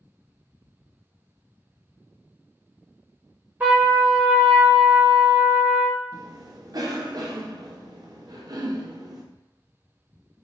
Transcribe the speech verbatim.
(no speech)